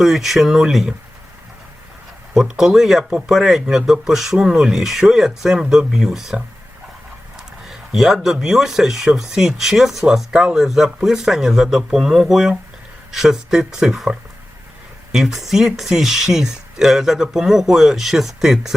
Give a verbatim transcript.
запам'ятовуючи нулі. От коли я попередньо допишу нулі, що я цим доб'юся? Я доб'юся, що всі числа стали записані за допомогою шести цифр. І всі ці шість, за допомогою шести цифр